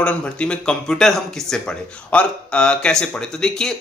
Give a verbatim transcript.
भर्ती में कंप्यूटर हम किससे पढ़े और आ, कैसे पढ़े। तो देखिए